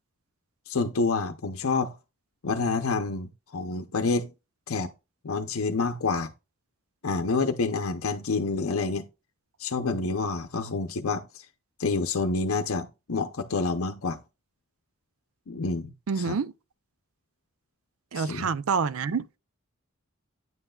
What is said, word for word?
ส่วนตัวผมชอบวัฒนธรรมของประเทศแถบร้อนชื้นมากกว่าอ่าไม่ว่าจะเป็นอาหารการกินหรืออะไรเงี้ยชอบแบบนี้ว่าก็คงคิดว่าจะอยู่โซนนี้น่าจะเหมาะกับตัวเรามากกว่าอืมอือหือครับโอเคเดี๋ยวถามต่อนะ